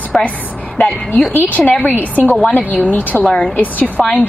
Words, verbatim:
express that you, each and every single one of you need to learn is to find